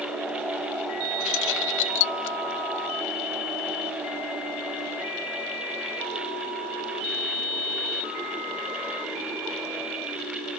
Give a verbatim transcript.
(no speech)